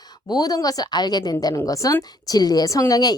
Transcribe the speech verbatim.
모든 것을 알게 된다는 것은 진리의 성령의